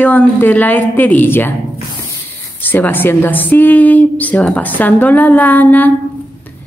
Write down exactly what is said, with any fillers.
de la esterilla. Se va haciendo así, se va pasando la lana